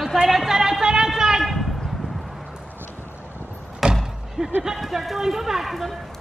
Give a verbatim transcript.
Outside, outside, outside, outside. Circle and go back to them.